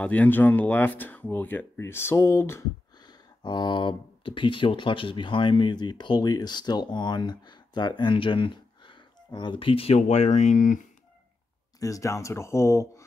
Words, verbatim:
Uh, the engine on the left will get resold. Uh, the P T O clutch is behind me. The pulley is still on that engine. Uh, the P T O wiring is down through the hole.